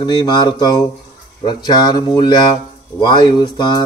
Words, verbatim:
अग्निमारुतौ रक्षानुमूल्य वायुस्थान